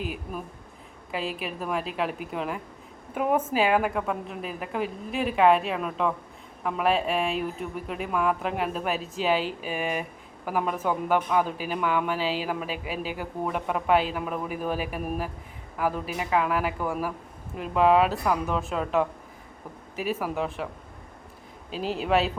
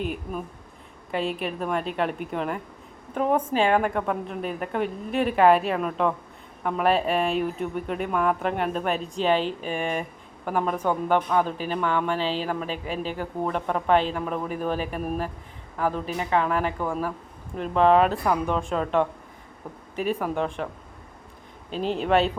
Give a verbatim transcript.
കൈയൊക്കെ എടുത്ത് മാറ്റി കളിപ്പിക്കുവാണ്. എത്രയോ സ്നേഹം എന്നൊക്കെ പറഞ്ഞിട്ടുണ്ട്. ഇതൊക്കെ വലിയൊരു കാര്യമാണ് കേട്ടോ. നമ്മളെ യൂട്യൂബിൽ കൂടി മാത്രം കണ്ട് പരിചയമായി ഇപ്പം നമ്മുടെ സ്വന്തം ആദൂട്ടിനെ മാമനായി, നമ്മുടെ എൻ്റെയൊക്കെ കൂടപ്പിറപ്പായി, നമ്മുടെ കൂടെ ഇതുപോലെയൊക്കെ നിന്ന് ആദൂട്ടിനെ കാണാനൊക്കെ വന്ന് ഒരുപാട് സന്തോഷം കേട്ടോ, ഒത്തിരി സന്തോഷം. ഇനി വൈഫ്